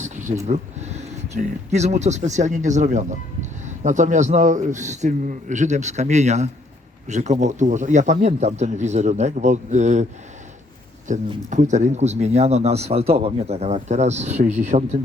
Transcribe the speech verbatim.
gdzieś był. Czyli nic mu to specjalnie nie zrobiono. Natomiast no, z tym Żydem z kamienia, rzekomo tu, ja pamiętam ten wizerunek, bo y, ten płytę rynku zmieniano na asfaltową, nie tak jak teraz w sześćdziesiątym